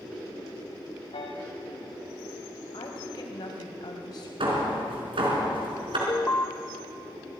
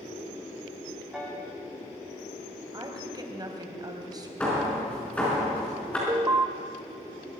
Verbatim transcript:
I could get nothing out of this.